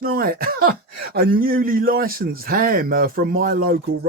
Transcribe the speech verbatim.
night. A newly licensed ham uh, from my local